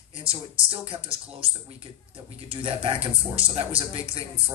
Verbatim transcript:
And so it still kept us close that we could that we could do that back and forth. So that was a big thing for